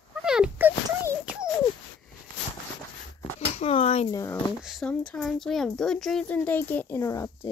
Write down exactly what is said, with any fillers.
I had a good dream too. Oh, I know. Sometimes we have good dreams and they get interrupted.